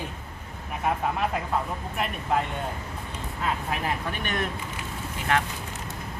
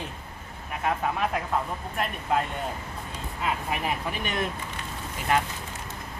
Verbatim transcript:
นะครับสามารถใส่กระเป๋าโน้ตบุ๊กได้หนึ่งใบเลยอ่าดูภายในเขานิดนึงนี่ครับ